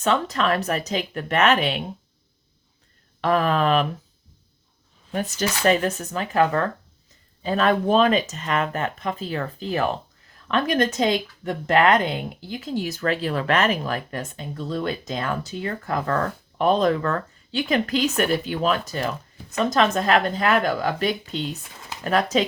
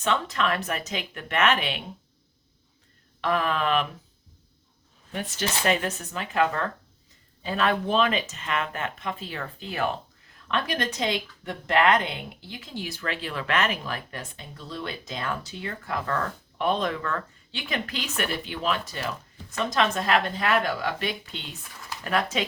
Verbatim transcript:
Sometimes I take the batting. Um, let's just say this is my cover, and I want it to have that puffier feel. I'm going to take the batting. You can use regular batting like this and glue it down to your cover all over. You can piece it if you want to. Sometimes I haven't had a, a big piece, and I've taken